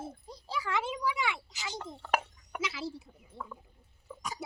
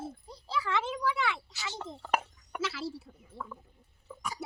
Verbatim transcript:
এ হাড়ির বড়াই হাড়িতে না হাড়ি দিতে হবে না